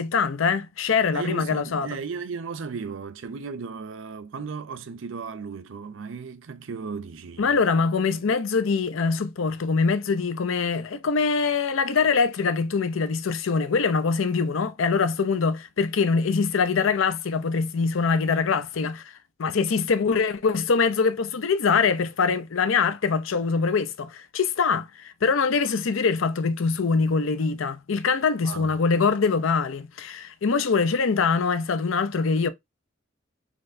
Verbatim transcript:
settanta, eh? Cher è la Ah, io non, prima che sa- l'ha eh, usato. io, io non lo sapevo, cioè, quindi capito, eh, quando ho sentito a lui, ho detto, ma che cacchio dici? Ma allora, ma come s- mezzo di eh, supporto, come mezzo di... come... è come la chitarra elettrica che tu metti la distorsione, quella è una cosa in più, no? E allora a sto punto, perché non esiste la chitarra classica, potresti suonare la chitarra classica. Ma se esiste pure questo mezzo che posso utilizzare per fare la mia arte, faccio uso pure questo. Ci sta, però non devi sostituire il fatto che tu suoni con le dita. Il cantante suona Ah, con le corde vocali. E mo ci vuole Celentano, è stato un altro che io